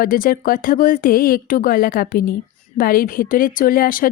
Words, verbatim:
পদ্মজার কথা বলতে একটু গলা কাঁপেনি। বাড়ির ভেতরে চলে আসার